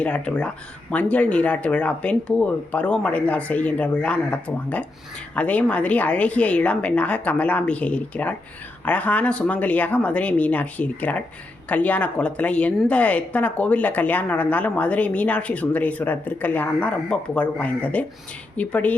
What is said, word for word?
நீராட்டு விழா, மஞ்சள் நீராட்டு விழா, பெண் பூ பருவமடைந்தால் செய்கின்ற விழா நடத்துவாங்க. அதே மாதிரி அழகிய இளம்பெண்ணாக கமலாம்பிகை இருக்கிறாள். அழகான சுமங்கலியாக மதுரை மீனாட்சி இருக்கிறாள். கல்யாண கோலத்தில் எந்த எத்தனை கோவிலில் கல்யாணம் நடந்தாலும் மதுரை மீனாட்சி சுந்தரேஸ்வரர் திருக்கல்யாணம் தான் ரொம்ப புகழ் வாய்ந்தது. இப்படி